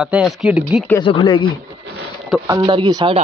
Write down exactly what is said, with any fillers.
आते हैं इसकी डिग्गी कैसे खुलेगी। तो अंदर की साइड